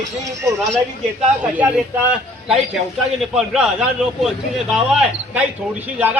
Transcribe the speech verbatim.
कोणाला बी देता कशा देता काही ठेवता की नाही पंधरा हजार लोक वस्तीने गाव आहे काही थोडीशी जागा